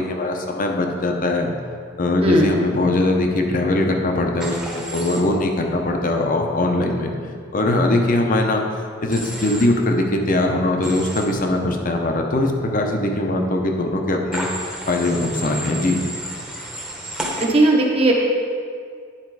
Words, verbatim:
देखिए हमारा समय बच जाता है। अ, जैसे हुँ। हमें बहुत ज़्यादा देखिए ट्रैवल करना पड़ता है उसमें और वो नहीं करना पड़ता है ऑ ऑनलाइन में। और हाँ, देखिए हमें ना जैसे जल्दी उठकर देखिए तैयार होना होता है तो उसका भी समय बचता है हमारा। तो इस प्रकार से देखिए मानता हूँ कि दोनों के अपने फ़ायदे और नुकसान हैं। जी। जी हाँ, देखिए